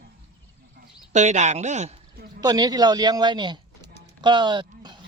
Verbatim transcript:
เตยด่างเด้อต้นนี้ที่เราเลี้ยงไว้นี่ก็